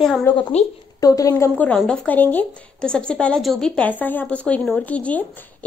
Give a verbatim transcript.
से हम लोग अपनी टोटल इनकम को राउंड ऑफ करेंगे। तो सबसे पहला जो भी पैसा है आप उसको इग्नोर कीजिए।